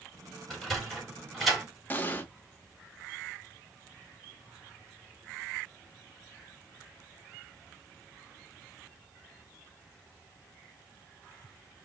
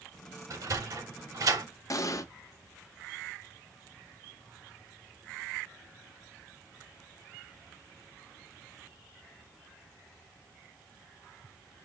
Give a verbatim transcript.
(no speech)